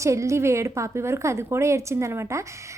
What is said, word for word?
చెల్లి వేడు పాపి వరకు అది కూడా ఏడ్చిందనమాట.